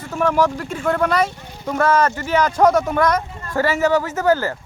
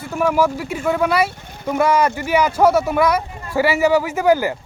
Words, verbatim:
তোমরা মদ বিক্রি করবে নাই, তোমরা যদি আছো তো তোমরা সরে যাবে, বুঝতে পারলে।